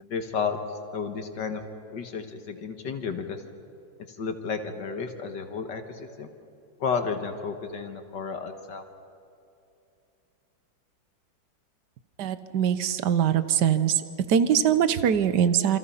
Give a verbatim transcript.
results. So this kind of research is a game changer because it's look like at the reef as a whole ecosystem rather than focusing on the coral itself. That makes a lot of sense. Thank you so much for your insight.